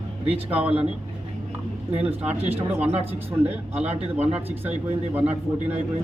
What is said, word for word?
Reach కావాలని నేను start చేసినప్పుడు వన్ నాట్ సిక్స్ ఉండే, అలాంటిది వన్ నాట్ సిక్స్ అయిపోయింది, వన్ నాట్ ఫోర్టీన్ అయిపోయింది.